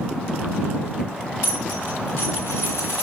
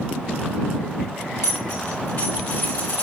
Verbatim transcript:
(no speech)